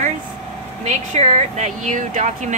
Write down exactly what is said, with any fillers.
Make sure that you document